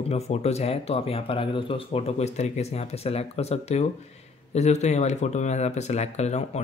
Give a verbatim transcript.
में फ़ोटोज़ है तो आप यहाँ पर आके दोस्तों उस फोटो को इस तरीके से यहाँ पे सेलेक्ट कर सकते हो। जैसे दोस्तों ये वाली फ़ोटो मैं यहाँ पे सेलेक्ट कर रहा हूँ और